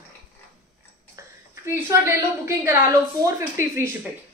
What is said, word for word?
Screenshot ले लो, booking करा लो, four fifty free shipping.